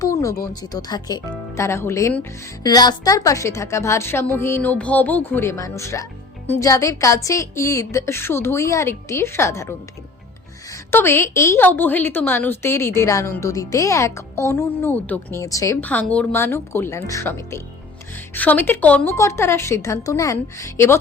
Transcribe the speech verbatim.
সম্পূর্ণ বঞ্চিত থাকে। তারা হলেন রাস্তার পাশে থাকা ভারসাম্যহীন ও ভবঘুরে মানুষরা, যাদের কাছে ঈদ শুধুই আর একটি সাধারণ দিন। তবে এই অবহেলিত মানুষদের ঈদের আনন্দ দিতে এক অনন্য উদ্যোগ নিয়েছে ভাঙড় মানব কল্যাণ সমিতি। সমিতির কর্মকর্তারা সিদ্ধান্ত নেন এবছর